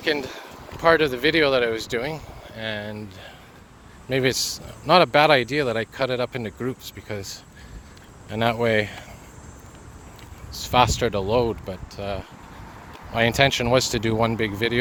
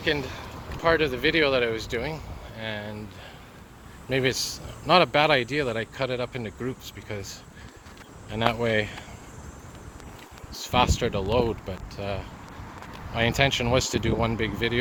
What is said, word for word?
second part of the video that I was doing, and maybe it's not a bad idea that I cut it up into groups, because and that way it's faster to load, but uh, my intention was to do one big video.